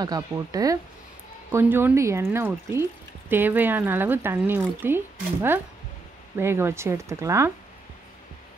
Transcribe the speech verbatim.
மிளகாய் போட்டு கொஞ்சோண்டு எண்ணெய் ஊற்றி தேவையான அளவு தண்ணி ஊற்றி நம்ம வேக வச்சு எடுத்துக்கலாம்.